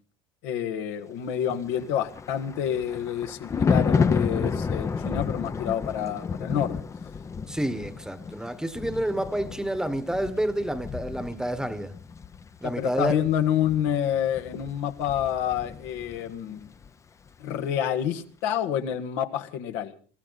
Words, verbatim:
eh, un medio ambiente bastante similar al que es en China, pero más tirado para, para el norte. Sí, exacto. ¿No? Aquí estoy viendo en el mapa de China, la mitad es verde y la mitad, la mitad es árida. La Pero mitad estás de... viendo en un, eh, en un mapa eh, realista o en el mapa general.